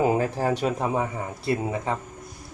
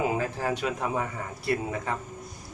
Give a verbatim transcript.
ในแทนชวนทำอาหารกินนะครับ